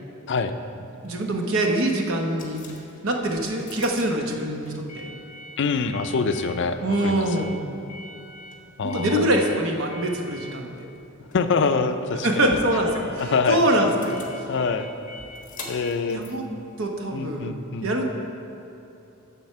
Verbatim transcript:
はい、自分と向き合えるいい時間になってる気がするので、自分にとって。うん、あ、そうですよね。わかりますよ。本当寝るぐらいですよね、今目つぶる時間って。確かに。そうなんですよ。そうなんですよ。はい。えー、いやもっと多分やる